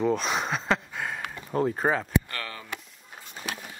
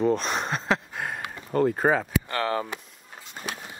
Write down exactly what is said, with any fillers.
Whoa. Holy crap. Um,